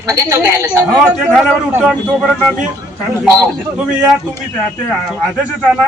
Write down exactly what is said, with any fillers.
म्हणजे तो घ्यायला सांगू. हो ते झाल्यावर उठतो आम्ही तोपर्यंत आम्ही तुम्ही या तुम्ही आदेशच आला